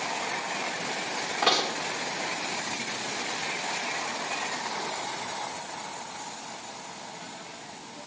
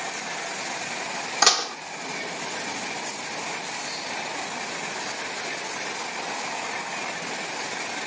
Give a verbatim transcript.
(no speech)